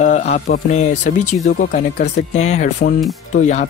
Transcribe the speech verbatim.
आप अपने सभी चीज़ों को कनेक्ट कर सकते हैं। हेडफोन तो यहाँ